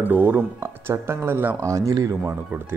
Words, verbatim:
ഡോറും ചട്ടങ്ങളെല്ലാം ആഞ്ഞിലിയിലുമാണ് കൊടുത്തിരിക്കുന്നത്.